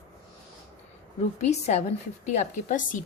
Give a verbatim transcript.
rupees seven fifty आपके पास सी